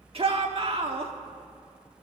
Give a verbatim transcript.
Come on!